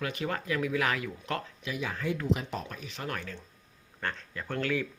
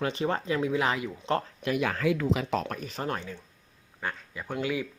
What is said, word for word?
คุณอาชีวะยังมีเวลาอยู่ก็ยังอยากให้ดูกันต่อไปอีกสักหน่อยหนึ่งนะอย่าเพิ่งรีบ